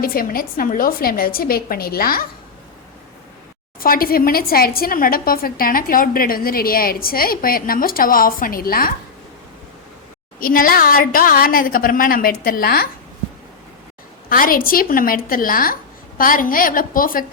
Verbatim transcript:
Forty five minutes நம்ம low ஃப்ளேமில் வச்சு பேக் பண்ணிடலாம். ஃபார்ட்டி ஃபைவ் மினிட்ஸ் ஆயிடுச்சு. நம்மளோட பர்ஃபெக்டான க்ளவுட் பிரெட் வந்து ரெடி ஆயிடுச்சு. இப்போ நம்ம ஸ்டவ் ஆஃப் பண்ணிடலாம். இன்னெல்லாம் ஆறட்டும். ஆறினதுக்கப்புறமா நம்ம எடுத்துடலாம். ஆறிடுச்சு. இப்போ நம்ம எடுத்துடலாம். பாருங்கள் எவ்வளோ பர்ஃபெக்ட்